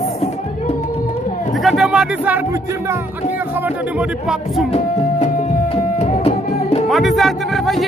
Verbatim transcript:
diggante Mady Sarr bu Djinda ak ki nga xamante ni moo di Pape Soum Mady Sarr te dafa